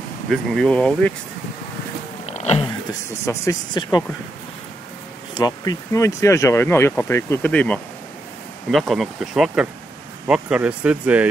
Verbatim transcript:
Diezgan liela valrieksti. Tas sasists ir kaut kur slapī. Nu, viņas jāžāvē, nav jākaltēja gadījumā. Un atkal nokrituši vakar. Vakar es redzēju